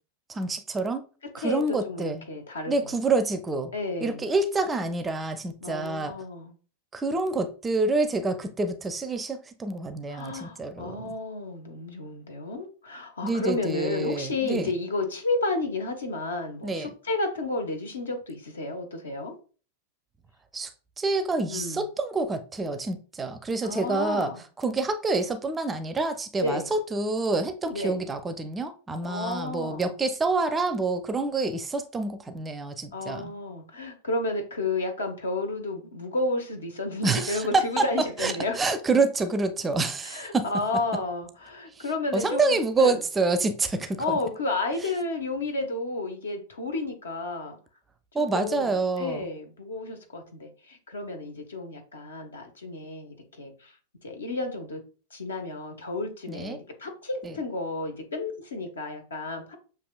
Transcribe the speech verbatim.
장식처럼 그런 끝에도 좀 것들. 이렇게 네, 다른 구부러지고 예. 이렇게 일자가 아니라 진짜 어. 그런 것들을 제가 그때부터 쓰기 시작했던 것 같네요, 진짜로. 어 너무 좋은데요. 아 그러면은 네네네. 혹시 이제 네. 이거 취미반이긴 하지만 뭐 네. 숙제 같은 걸 내주신 적도 있으세요? 어떠세요? 숙제가 음. 있었던 것 같아요, 진짜. 그래서 제가 아. 거기 학교에서뿐만 아니라 집에 네. 와서도 했던 네. 기억이 나거든요. 아마 뭐 아. "몇 개 써 와라." 뭐 그런 게 있었던 것 같네요, 진짜. 아. 그러면은 그 약간 벼루도 무거울 수도 있었는지 그런 거 들고 다니셨겠네요. 그렇죠, 그렇죠. 아. 어 그러면은 상당히 좀 예. 무거웠어요, 진짜 그거는. 어 그 아이들용이라도 이게 돌이니까 어 좀 맞아요. 예 무거우셨을 것 같은데 그러면은 이제 좀 약간 나중에 이렇게 이제 일 년 정도 지나면 겨울쯤에 네. 이렇게 파티 네. 같은 거 이제 끝났으니까 약간 파